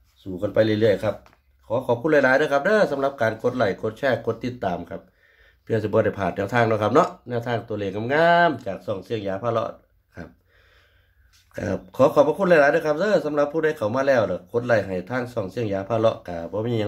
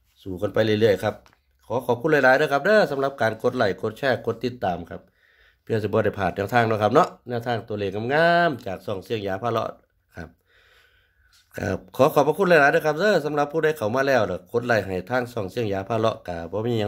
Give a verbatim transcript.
สู่กันไปเรื่อยๆครับขอขอบคุณหลายๆนะครับเด้อสำหรับการกดไลค์กดแชร์กดติดตามครับเพื่อจะบ่ได้พลาดแนวทางนะครับเนาะแนวทางตัวเลขงามๆจากส่องเสียงยาพาเลาะครับครับขอขอบพระคุณหลายๆนะครับเด้อสำหรับผู้ใดเข้ามาแล้วกดไลค์ให้ทางส่องเสียงยาพาเลาะกับบ่มี